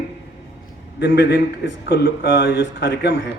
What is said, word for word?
दिन ब दिन इसको जो कार्यक्रम है